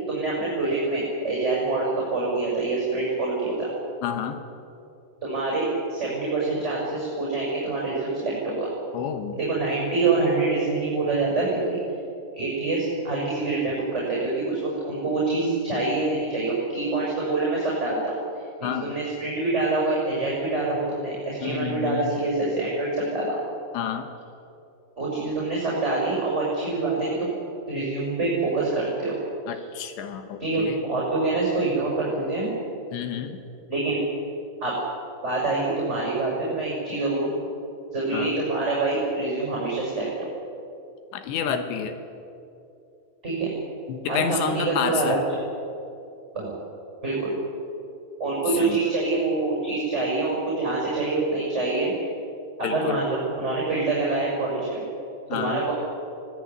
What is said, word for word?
तुमने अपने प्रोजेक्ट में एजाइल मॉडल को फॉलो किया था या स्प्रिंट फॉलो किया था, हाँ हाँ, तुम्हारे सेवेंटी परसेंट चांसेस हो जाएंगे तुम्हारे रिजल्ट सेलेक्ट होगा। देखो नाइंटी और हंड्रेड इसलिए बोला जाता है क्योंकि एटीएस हल्की सी रिफ्लेक्ट करता है, क्योंकि उस वक्त उनको वो चीज चाहिए या नहीं चाहिए। की पॉइंट्स तो बोले मैं सब डालता हूँ, हाँ। तुमने स्प्रिंट भी डाला होगा, एजाइल भी डाला होगा, तुमने एचटीएमएल भी डाला, सीएसएस, एंड्रॉइड सब डाला, हाँ। वो चीजें तुमने सब डाली और अच्छी भी बात है कि तुम रिज्यूम पे फोकस करते हो। अच्छा, ओके। और लोग है ना इसको इग्नोर कर देते हैं, लेकिन अब बात आई कि तुम्हारी बात में मैं एक चीज बोलूं, जरूरी तुम्हारा भाई रिज्यूम हमेशा सेलेक्ट हो। ये बात भी है, ठीक है, डिपेंड्स ऑन द पार्सर। बिल्कुल, उनको जो चीज चाहिए वो चीज चाहिए, उनको जहाँ से चाहिए उतना ही चाहिए। अगर मान लो उन्होंने फिल्टर लगाया कॉलेज में, तुम्हारा